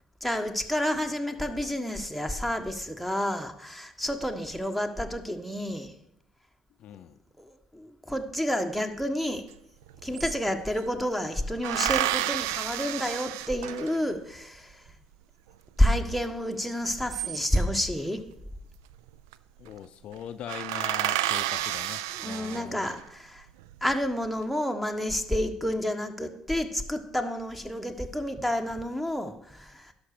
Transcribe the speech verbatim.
じゃあうちから始めたビジネスやサービスが外に広がった時に、うん、こっちが逆に君たちがやってることが人に教えることに変わるんだよっていう体験をうちのスタッフにしてほしい。壮大な計画だね、うん、なんかあるものも真似していくんじゃなくて作ったものを広げていくみたいなのも